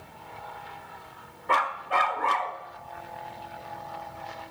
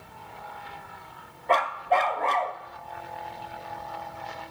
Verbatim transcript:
(no speech)